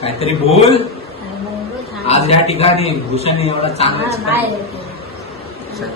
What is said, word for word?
काहीतरी बोल. आज या ठिकाणी भूषण एवढा चांगला